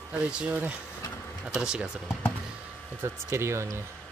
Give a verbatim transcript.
ただ一応ね、新しいガソリン、つけるように